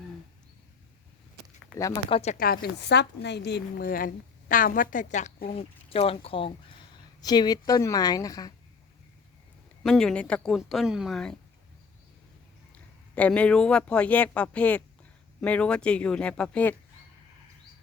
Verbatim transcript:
แล้วมันก็จะกลายเป็นทรัพย์ในดินเหมือนตามวัฏจักรวงจรของชีวิตต้นไม้นะคะมันอยู่ในตระกูลต้นไม้แต่ไม่รู้ว่าพอแยกประเภทไม่รู้ว่าจะอยู่ในประเภท